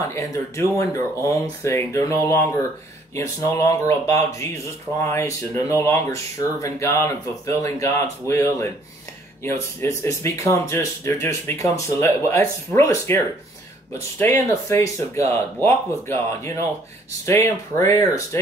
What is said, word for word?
and they're doing their own thing. They're no longer, it's no longer about Jesus Christ, and they're no longer serving God and fulfilling God's will. And you know, it's it's, it's become just they're just become select. Well, that's really scary. But stay in the face of God, walk with God. You know, stay in prayer, stay.